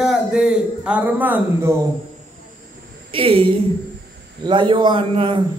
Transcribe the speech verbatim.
de Armando y la Joana.